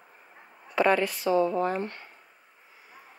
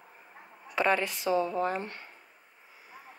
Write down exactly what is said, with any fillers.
прорисовываем.